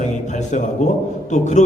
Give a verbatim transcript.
발생하고 또 그로